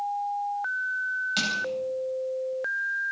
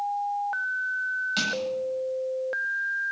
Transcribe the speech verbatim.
(no speech)